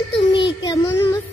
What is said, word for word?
তুমি কেমন